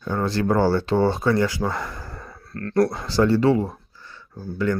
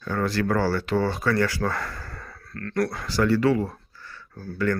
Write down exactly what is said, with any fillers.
розібрали, то, звісно, ну, солідолу, блін,